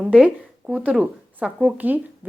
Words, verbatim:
ముందే కూతురు సక్కుకి